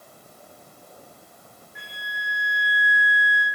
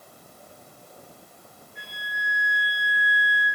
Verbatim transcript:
(no speech)